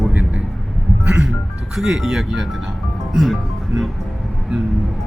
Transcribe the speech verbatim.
모르겠네. 더 크게 이야기해야 되나? 음. 음. 음.